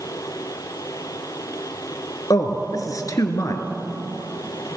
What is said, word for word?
Oh, this is too much.